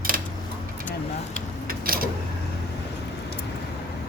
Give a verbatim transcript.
แน่นนะ